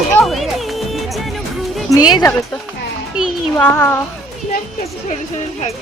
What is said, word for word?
নিয়ে যাবে তো।